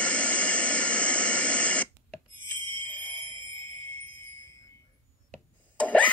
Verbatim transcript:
(no speech)